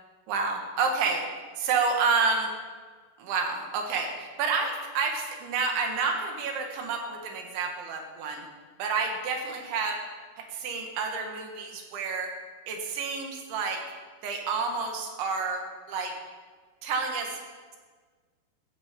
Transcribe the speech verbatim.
Wow. Okay. So, um, wow. Okay. But I've, I've s- now I'm not going to be able to come up with an example of one, but I definitely have ha- seen other movies where it seems like they almost are like telling us